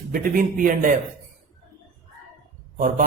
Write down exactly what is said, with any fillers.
between P and F, और